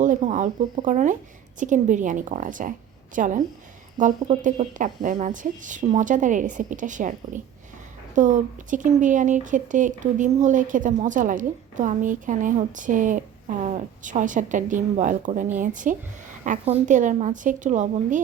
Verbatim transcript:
এবং অল্প উপকরণে চিকেন বিরিয়ানি করা যায়। চলেন গল্প করতে করতে আপনাদের মাঝে মজাদার এই রেসিপিটা শেয়ার করি। তো চিকেন বিরিয়ানির ক্ষেত্রে একটু ডিম হলে খেতে মজা লাগে। তো আমি এখানে হচ্ছে ছয় সাতটা ডিম বয়েল করে নিয়েছি। এখন তেলের মাঝে একটু লবণ দিয়ে